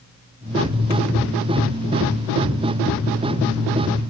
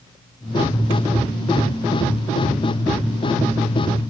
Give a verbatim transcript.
(no speech)